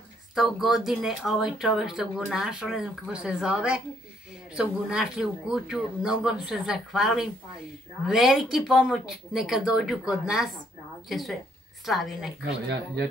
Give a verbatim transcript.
sto godine ovaj čovek što ga našao, ne znam kako se zove, što ga našli u kuću, mnogo se zahvalim. Veliki pomoć, neka dođu kod nas, će se slavi neko.